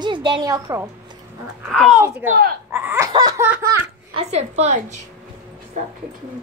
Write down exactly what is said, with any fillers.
This is Danielle Kroll. Uh, because Ow, she's a girl. I said fudge. Stop kicking me.